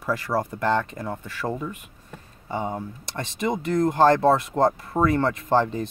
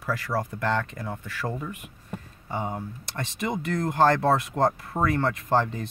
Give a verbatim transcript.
pressure off the back and off the shoulders. Um, I still do high bar squat pretty much five days